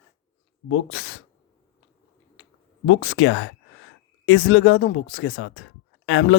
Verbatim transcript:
books, books क्या है, is लगा दूं बुक्स के साथ, एम